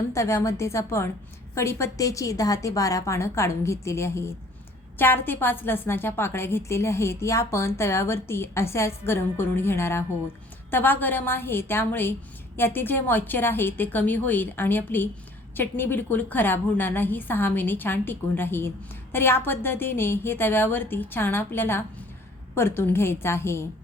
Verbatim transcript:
तव्यामध्येच आपण कढीपत्त्याची दहा ते बारा पानं काढून घेतलेली आहेत. चार ते पाच लसणाच्या पाकळ्या घेतलेल्या आहेत. या आपण तव्यावरती अशाच गरम करून घेणार आहोत. तवा गरम आहे त्यामुळे यातील जे मॉइश्चर आहे ते कमी होईल आणि आपली चटणी बिलकुल खराब होणार नाही, सहा महिने छान टिकून राहील. तर या पद्धतीने हे तव्यावरती छान आपल्याला परतून घ्यायचं आहे.